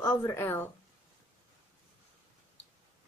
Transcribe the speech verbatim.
over L.